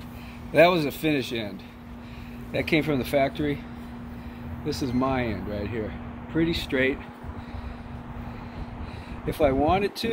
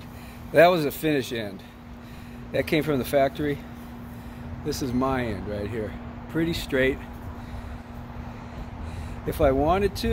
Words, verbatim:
That was a finish end. That came from the factory. This is my end right here. Pretty straight. If I wanted to,